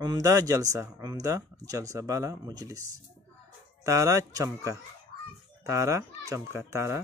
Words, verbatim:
उम्दा जलसा, उम्दा जलसा बाला मजलिस। तारा चमका, तारा चमका, तारा